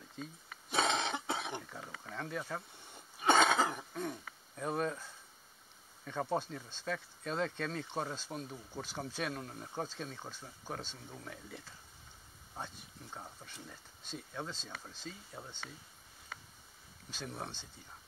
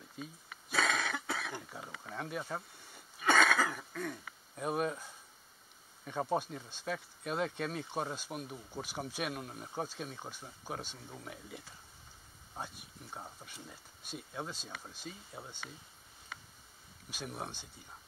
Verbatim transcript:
Aquí, el carro grande hacer. Edhe e ka pas një respekt, edhe kemi korrespondu, kur s'kam qenë në në këtë, kemi korrespondu me letër. Aq, më ka përshëndet. Si, edhe si afërsi, edhe si mësimdhënësi tina.